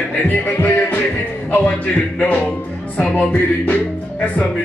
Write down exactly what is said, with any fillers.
And even though you're tricky, I want you to know some of me to you and some